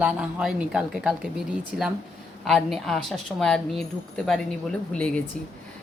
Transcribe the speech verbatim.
আনা হয়নি, কালকে কালকে বেরিয়েছিলাম আর আসার সময় আর নিয়ে ঢুকতে পারিনি বলে ভুলে গেছি।